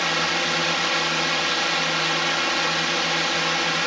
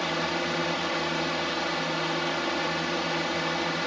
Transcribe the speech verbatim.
(no speech)